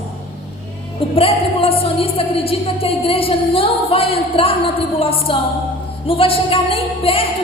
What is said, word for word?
O pré-tribulacionista acredita que a igreja não vai entrar na tribulação, não vai chegar nem perto